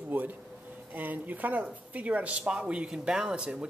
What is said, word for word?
wood, and you kind of figure out a spot where you can balance it.